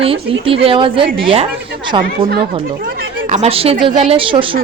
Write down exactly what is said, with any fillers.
রীতি রেওয়াজের বিয়া সম্পূর্ণ হলো। আমার সেজোজালের শ্বশুর